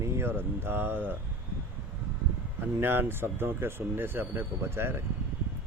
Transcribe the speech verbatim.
और अंधा अन्यान शब्दों के सुनने से अपने को बचाए रखें।